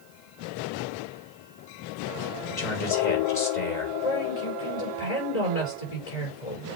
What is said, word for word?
He turned his head to stare. Frank, you can depend on us to be careful.